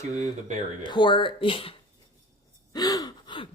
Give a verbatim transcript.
to the berry berry. Poor. Yeah.